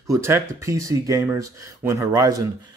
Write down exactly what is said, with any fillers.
who attacked the P C gamers when Horizon